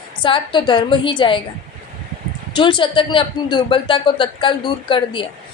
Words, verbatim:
साथ तो धर्म ही जाएगा। चूल शतक ने अपनी दुर्बलता को तत्काल दूर कर दिया।